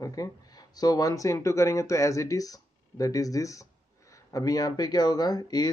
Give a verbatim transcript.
Okay, so one से into करेंगे तो as it is that is this. अभी यहाँ पे क्या होगा, ए